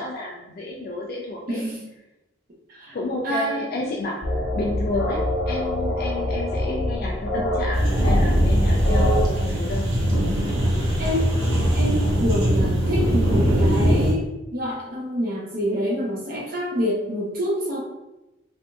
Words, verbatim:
rõ ràng, dễ nhớ, dễ thuộc ấy. Cũng ok. À, em chị bảo bình thường ấy, em em em sẽ nghe nhạc theo tâm trạng hay là nghe nhạc theo thứ đâu? Em em thường là thích một cái loại âm nhạc gì đấy mà nó sẽ khác biệt một chút so